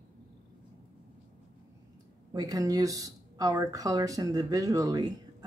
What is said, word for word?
We can use our colors individually